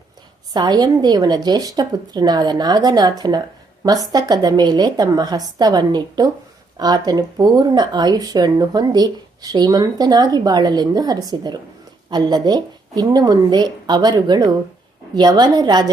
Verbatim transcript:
ಸಾಯಂದೇವನ ಜ್ಯೇಷ್ಠ ಪುತ್ರನಾದ ನಾಗನಾಥನ ಮಸ್ತಕದ ಮೇಲೆ ತಮ್ಮ ಹಸ್ತವನ್ನಿಟ್ಟು ಆತನು ಪೂರ್ಣ ಆಯುಷ್ಯನ್ನು ಹೊಂದಿ ಶ್ರೀಮಂತನಾಗಿ ಬಾಳಲೆಂದು ಹರಸಿದರು. ಅಲ್ಲದೆ ಇನ್ನು ಮುಂದೆ ಅವರುಗಳು ಯವನ ರಾಜ